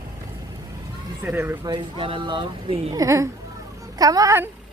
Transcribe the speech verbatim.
He said everybody's gonna love me. Come on.